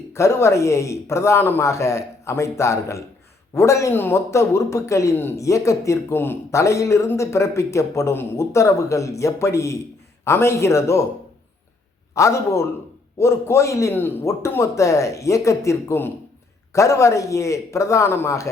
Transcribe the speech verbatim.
கருவறையை பிரதானமாக அமைத்தார்கள். உடலின் மொத்த உறுப்புகளின் இயக்கத்திற்கும் தலையிலிருந்து பிறப்பிக்கப்படும் உத்தரவுகள் எப்படி அமைகிறதோ அதுபோல் ஒரு கோயிலின் ஒட்டுமொத்த இயக்கத்திற்கும் கருவறையே பிரதானமாக